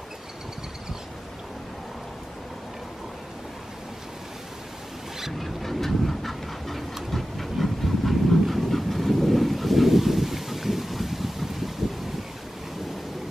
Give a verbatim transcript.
(no speech)